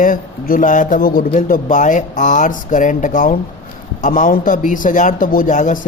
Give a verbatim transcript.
जो लाया था वो गुडविल, तो bye hours current account, amount था बीस हजार, तो वो जाएगा